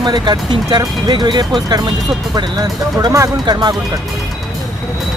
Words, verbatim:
मध्ये काढ, तीन चार वेगवेगळे पोस्ट काढ म्हणजे सोपं पडेल ना. नंतर थोडं मागून काढ मागून काढ